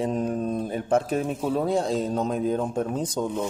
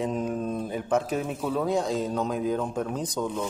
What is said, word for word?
En el parque de mi colonia eh, no me dieron permiso los